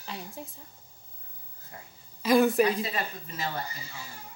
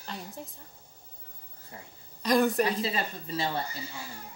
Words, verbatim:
I didn't say so. Sorry. I was saying. I said I put vanilla and almond.